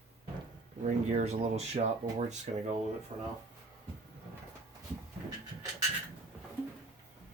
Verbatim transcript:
Ring gear is a little shot, but we're just going to go with it for now.